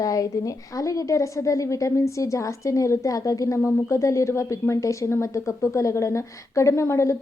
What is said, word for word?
ಇದ್ದೀನಿ. ಆಲೂಗೆಡ್ಡೆ ರಸದಲ್ಲಿ vitamin C ಜಾಸ್ತಿನೇ ಇರುತ್ತೆ, ಹಾಗಾಗಿ ನಮ್ಮ ಮುಖದಲ್ಲಿರುವ ಪಿಗ್ಮೆಂಟೇಷನ್ ಮತ್ತು ಕಪ್ಪು ಕಲೆಗಳನ್ನು ಕಡಿಮೆ ಮಾಡಲು